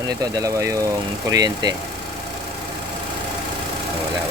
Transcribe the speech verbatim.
Ano ito, dalawa yung kuryente. Wala.